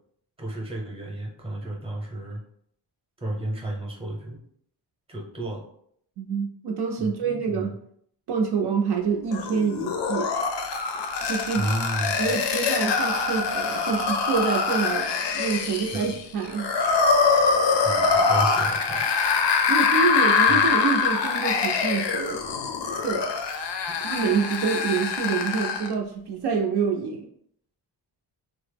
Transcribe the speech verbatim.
不是这个原因，可能就是当时不知道阴差阳错的就就断了。嗯，我当时追那个棒球王牌就是一天一季，就是我实在太佩服了，就是坐在电脑面前就开始看。因为真的有一个这种运动真的挺看头的，对，他每一集都连续的，你就知道是比赛有没有赢。